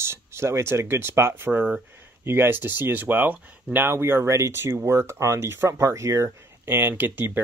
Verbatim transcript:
so that way it's at a good spot for you guys to see as well. Now we are ready to work on the front part here and get the barrel